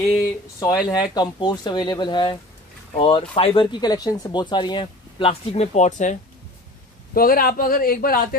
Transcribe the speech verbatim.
ये सॉइल है, compost available है और फाइबर की कलेक्शन बहुत सारी हैं, प्लास्टिक में पॉट्स हैं। तो अगर आप अगर एक बार आते